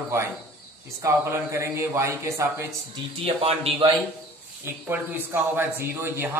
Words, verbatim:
y, इसका अवकलन करेंगे y के सापेक्ष dt upon dy equal to इसका होगा जीरो। यहाँ